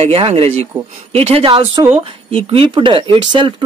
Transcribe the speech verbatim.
गया है अंग्रेजी को। It has also equipped itself